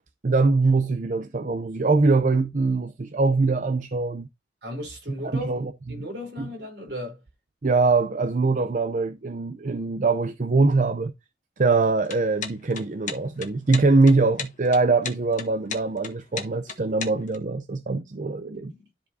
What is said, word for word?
Dann musste ich wieder ins Krankenhaus, muss ich auch wieder röntgen, musste ich auch wieder anschauen. Ah, musstest du Notauf anschauen, die Notaufnahme dann, oder? Ja, also Notaufnahme in, in da, wo ich gewohnt habe, da, äh, die kenne ich in- und auswendig. Die kennen mich auch. Der eine hat mich sogar mal mit Namen angesprochen, als ich dann da mal wieder saß. Das war ein bisschen unangenehm.